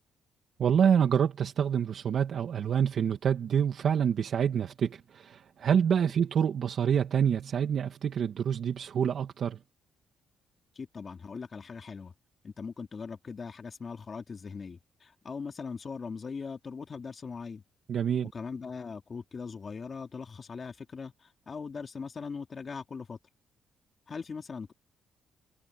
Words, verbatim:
والله أنا جربت أستخدم رسومات أو ألوان في النوتات دي وفعلا بيساعدني أفتكر. هل بقى في طرق بصرية تانية تساعدني أفتكر الدروس دي بسهولة أكتر؟ أكيد طبعًا، هاقول لك على حاجة حلوة، أنت ممكن تجرّب كده حاجة اسمها الخرائط الذهنية، أو مثلًا صور رمزية تربطها بدرس معيّن، جميل. وكمان بقى كروت كده صغيّرة تلخّص عليها فكرة أو درس مثلًا وتراجعها كل فترة. هل في مثلًا